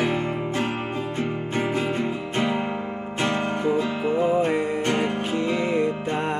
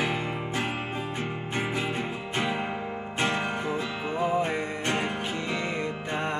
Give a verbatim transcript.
(no speech)